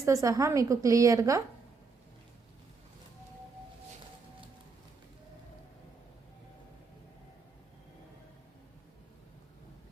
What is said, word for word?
తో సహా మీకు క్లియర్గా